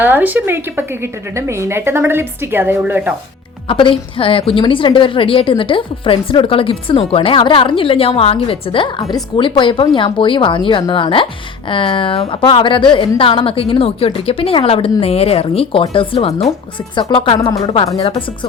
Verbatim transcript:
ആവശ്യം മേക്കപ്പ് ഒക്കെ കിട്ടിയിട്ടുണ്ട്. മെയിനായിട്ട് നമ്മുടെ ലിപ്സ്റ്റിക് അതേ ഉള്ളൂ കേട്ടോ. അപ്പോൾ ദേ കുഞ്ഞുമണീസ് രണ്ടുപേരും റെഡി ആയിട്ട് നിന്നിട്ട് ഫ്രണ്ട്സിന് കൊടുക്കാനുള്ള ഗിഫ്റ്റ്സ് നോക്കുവാണേ. അവരറിഞ്ഞില്ല ഞാൻ വാങ്ങി വെച്ചത്. അവർ സ്കൂളിൽ പോയപ്പം ഞാൻ പോയി വാങ്ങി വന്നതാണ്. അപ്പോൾ അവരത് എന്താണെന്നൊക്കെ ഇങ്ങനെ നോക്കിക്കൊണ്ടിരിക്കുക. പിന്നെ ഞങ്ങൾ അവിടെ നിന്ന് നേരെ ഇറങ്ങി ക്വാർട്ടേഴ്സിൽ വന്നു. സിക്സ് ഒ ക്ലോക്ക് ആണ് നമ്മളോട് പറഞ്ഞത്. അപ്പോൾ സിക്സ്